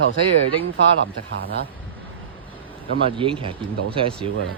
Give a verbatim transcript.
頭先去櫻花林直行啦，咁啊已經其實見到些少噶啦。